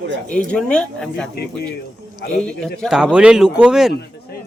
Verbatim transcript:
এই জন্যে আমি তা বলে লুকোবেন।